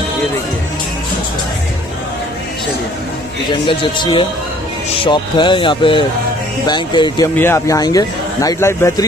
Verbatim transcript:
ये देखिए, चलिए जंगल जिप्सी है, शॉप है यहाँ पे, बैंक एटीएम भी है। आप यहाँ आएंगे, नाइट लाइफ बेहतरीन।